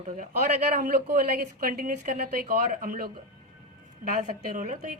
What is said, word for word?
हो गया। और अगर हम लोग को लाइक इसको कंटिन्यूस करना है तो एक और हम लोग डाल सकते हैं रोलर, तो एक